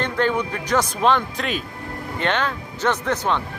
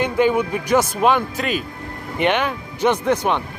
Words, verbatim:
And there would be just one tree, yeah, just this one.